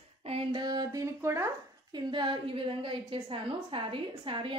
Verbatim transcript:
and దీనికి కూడా కింద ఈ విధంగా ఇచ్చేసాను శారీ శారీ